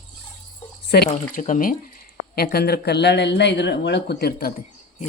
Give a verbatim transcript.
ಸರಿ ಹೆಚ್ಚು ಕಮ್ಮಿ, ಯಾಕಂದ್ರೆ ಕಲ್ಲಾಳೆಲ್ಲ ಇದ್ರ ಒಳಗೆ ಕೂತಿರ್ತದೆ.